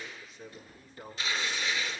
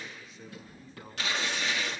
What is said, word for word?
seventy thousand.